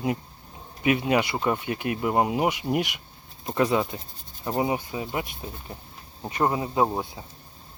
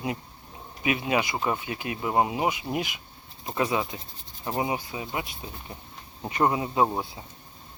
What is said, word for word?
Півдня шукав, який би вам нож, ніж показати. А воно все, бачите, яке? Нічого не вдалося.